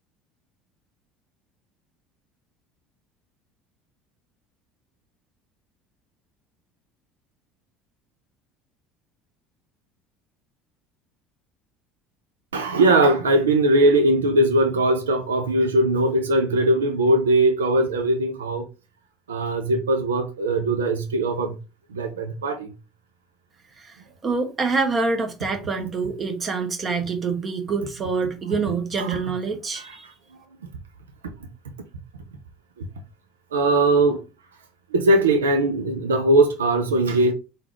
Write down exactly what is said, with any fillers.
Yeah, I've been really into this one called Stuff of You Should Know. It's incredibly bold. They covers everything how uh, zippers work uh, to the history of a Black Panther Party. Oh, I have heard of that one too. It sounds like it would be good for, you know, general knowledge. Uh, exactly, and the hosts are so engaged.